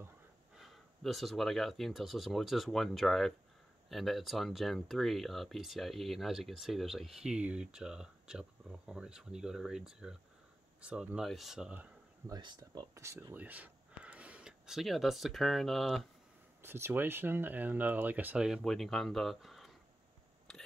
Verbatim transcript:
This is what I got with the Intel system with just one drive, and it's on Gen three uh, PCIe. And as you can see, there's a huge uh, jump in performance when you go to RAID zero. So nice, uh, nice step up to say the least. So yeah, that's the current uh, situation, and uh, like I said, I'm waiting on the